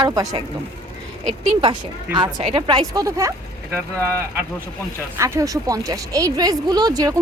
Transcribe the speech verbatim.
চারো পাশে একদম এই তিন পাশে। আচ্ছা এটা প্রাইস কত ভাই? এটা আঠারোশো পঞ্চাশ। আঠারোশো পঞ্চাশ। এই ড্রেসগুলো যেরকম